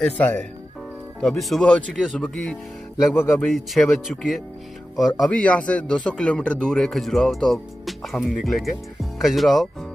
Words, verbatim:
ऐसा है। तो अभी सुबह हो चुकी है, सुबह की लगभग अभी छः बज चुकी है और अभी यहाँ से दो सौ किलोमीटर दूर है खजुराहो। तो हम निकलेंगे खजुराहो